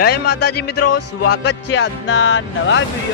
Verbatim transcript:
જય માતાજી મિત્રો, સ્વાગત છે આજના નવા વિડીયો